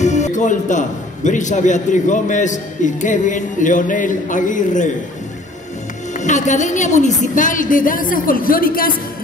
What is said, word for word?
Escolta, Brisa Beatriz Gómez y Kevin Leonel Aguirre. Academia Municipal de Danzas Folclóricas